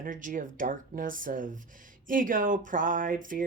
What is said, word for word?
energy of darkness, of ego, pride, fear,